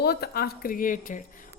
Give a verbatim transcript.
both are created.